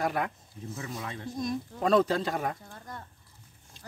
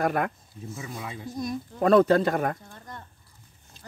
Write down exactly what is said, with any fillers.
Jakarta. Jember mulai, Mas. Ono udan Jakarta. Jakarta.